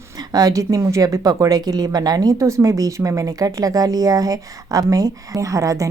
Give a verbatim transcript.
जितनी मुझे अभी पकौड़े के लिए बनानी है। तो उसमें बीच में मैंने कट लगा लिया है। अब मैं हरा धनिया